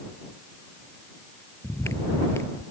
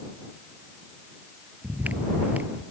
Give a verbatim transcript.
(no speech)